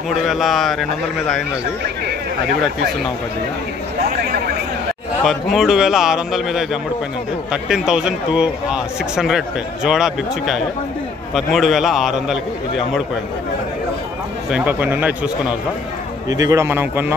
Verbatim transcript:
మూడు వేల రెండు వందల మీద అయింది అది అది కూడా తీస్తున్నాం కొద్దిగా. పదమూడు వేల ఆరు వందల మీద ఇది అమ్ముడిపోయిందండి. Thirteen thousand two six hundred pay జోడా బిచ్చుకాయ పదమూడు వేల ఆరు వందలకి ఇది అమ్ముడిపోయింది. సో ఇంకా కొన్ని ఉన్నాయి చూసుకున్నాం. ఇది కూడా మనం కొన్నాం.